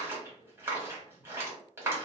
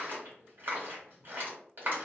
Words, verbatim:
(no speech)